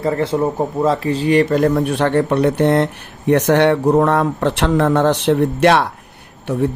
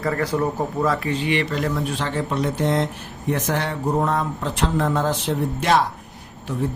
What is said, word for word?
करके श्लोक को पूरा कीजिए। पहले मंजूषा के पढ़ लेते हैं। यश है गुरुणाम प्रच्छन्न नरस्य विद्या, तो विद्या